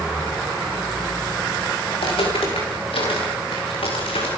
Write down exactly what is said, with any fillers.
(no speech)